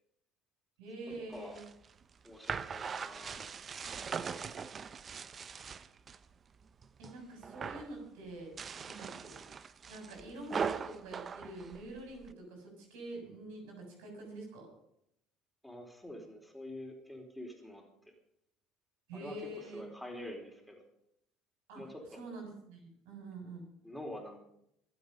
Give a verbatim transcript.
배え、なんかそういうのってなんかイーロン・マスクとかがやってるニューロリンクとかそっち系になんか近い感じですか？あ、そうですね。そういう研究室もあって、あれは結構すごいへえ。ハイレベルですけど、もうちょあ、っとそうなんですね。うんうんうん。脳はなん